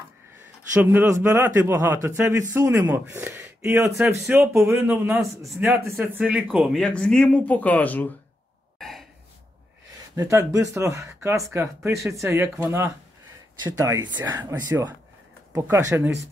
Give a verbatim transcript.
Щоб не розбирати багато, це відсунемо. І оце все повинно в нас знятися цілком. Як зніму, покажу. Не так швидко казка пишеться, як вона читається. Ось о. Поки ще не